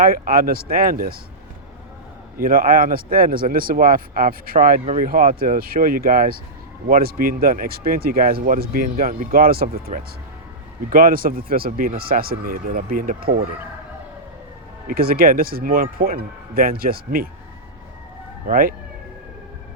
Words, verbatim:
I understand this. You know, I understand this, and this is why I've, I've tried very hard to show you guys what is being done, explain to you guys what is being done, regardless of the threats, regardless of the threats of being assassinated or being deported. Because again, this is more important than just me, right?